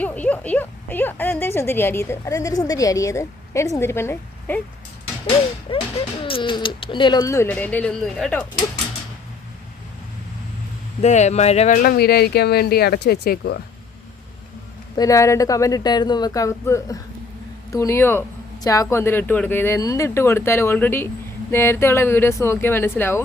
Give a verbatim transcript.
അയ്യോ അയ്യോ അയ്യോ അയ്യോ അതെന്തൊരു സുന്ദരിയാടിയത് അതെന്തൊരു സുന്ദരിയാടിയത് ഏത് സുന്ദരി പെണ്ണെ ഏഹ് എൻ്റെ കയ്യിലൊന്നുമില്ലടേ എൻ്റെ കയ്യിലൊന്നുമില്ല കേട്ടോ. ഇതേ മഴവെള്ളം വീഴാതിരിക്കാൻ വേണ്ടി അടച്ചു വെച്ചേക്കുക. പിന്നെ ആ രണ്ട് കമൻറ്റ് ഇട്ടായിരുന്നു കകത്ത് തുണിയോ ചാക്കോ എന്തെങ്കിലും ഇട്ട് കൊടുക്കുക. ഇത് എന്തിട്ട് കൊടുത്താലും ഓൾറെഡി നേരത്തെ ഉള്ള വീഡിയോസ് നോക്കിയാൽ മനസ്സിലാവും.